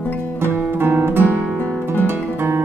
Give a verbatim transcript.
(no speech)